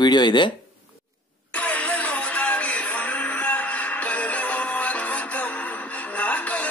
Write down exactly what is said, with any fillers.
Video ಇದೆ.